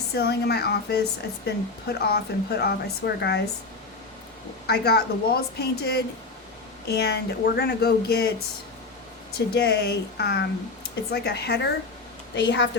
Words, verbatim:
ceiling in my office. It's been put off and put off, I swear, guys. I got the walls painted, and we're gonna go get today, um, it's like a header that you have to